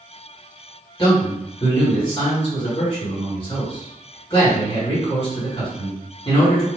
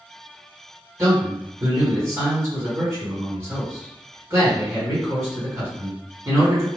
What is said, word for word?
Duncan, who knew that silence was a virtue among his hosts, gladly had recourse to the custom, in order to